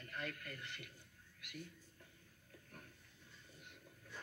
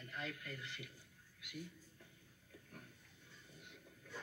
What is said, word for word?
And I play the fiddle. See?